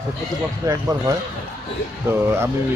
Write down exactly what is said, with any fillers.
প্রতি বছরে একবার হয়, তো আমি